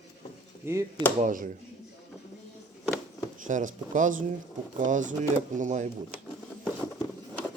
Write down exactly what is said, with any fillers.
І підважую. Ще раз показую, показую, як воно має бути.